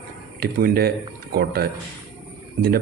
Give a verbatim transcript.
ടിപ്പുവിൻ്റെ കോട്ട. ഇതിൻ്റെ